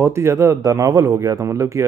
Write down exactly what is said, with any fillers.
बहुत ही ज़्यादा दानावल हो गया था, मतलब कि